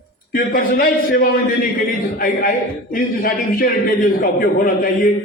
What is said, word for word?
कि पर्सनलाइज सेवाएं देने के लिए इंग्लिश आर्टिफिशियल इंटेलिजेंस का उपयोग होना चाहिए।